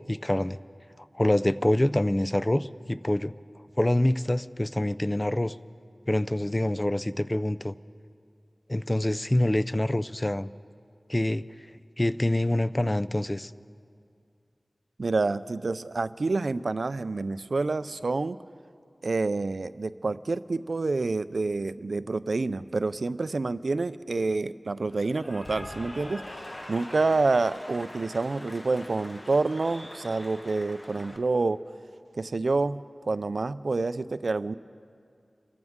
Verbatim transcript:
y carne. O las de pollo también es arroz y pollo. O las mixtas, pues también tienen arroz. Pero entonces, digamos, ahora sí te pregunto, entonces si no le echan arroz, o sea, que, que tiene una empanada, entonces, Mira, Titas, aquí las empanadas en Venezuela son eh, de cualquier tipo de, de- de proteína, pero siempre se mantiene eh, la proteína como tal, ¿sí me entiendes? Nunca utilizamos otro tipo de contorno, salvo que, por ejemplo, qué sé yo, cuando más podría decirte que algún